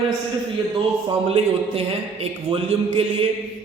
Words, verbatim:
सिर्फ ये दो फॉर्मूले होते हैं, एक वॉल्यूम के लिए